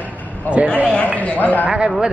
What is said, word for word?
Hát em